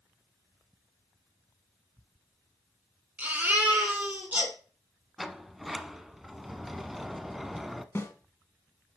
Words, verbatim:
(no speech)